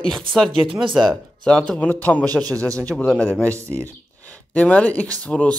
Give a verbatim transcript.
ixtisar getməsə, sən artıq bunu tam başa düşəcəksən ki, burada nə demək istəyir. Deməli, x vurulsun